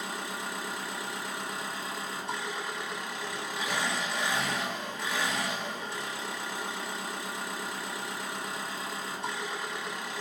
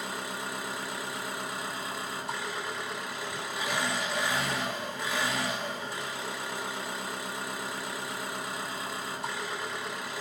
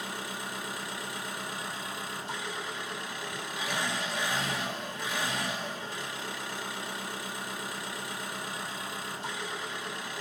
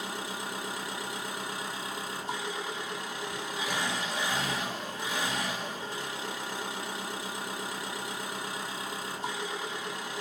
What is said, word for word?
(no speech)